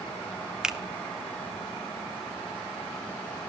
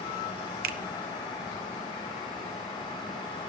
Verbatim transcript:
(no speech)